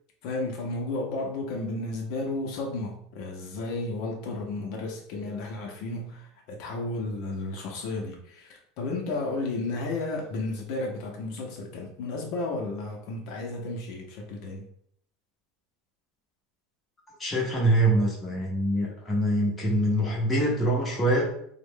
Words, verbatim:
فاهم. فالموضوع برضه كان بالنسبة له صدمة، ازاي والتر مدرس الكيمياء اللي احنا عارفينه اتحول للشخصية دي. طب انت قول لي النهاية بالنسبة لك بتاعت المسلسل كانت مناسبة ولا كنت عايزة تمشي بشكل تاني؟ شايفها نهاية مناسبة، يعني أنا يمكن من محبين الدراما شوية،